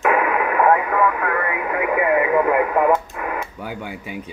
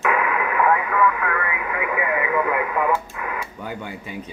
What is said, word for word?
Bye bye, thank you.